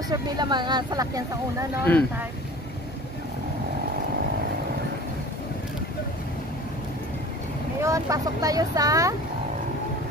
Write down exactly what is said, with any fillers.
Serve nila mga salakyan sa una, no? Mm. Ngayon, pasok tayo sa